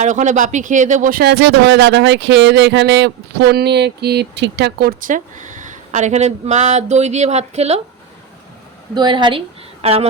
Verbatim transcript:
আর ওখানে বাপি খেয়ে দিয়ে বসে আছে, তোমার দাদাভাই খেয়ে দিয়ে এখানে ফোন নিয়ে কি ঠিকঠাক করছে। আর এখানে মা দই দিয়ে ভাত খেলো, দইয়ের হাঁড়ি, আর আমার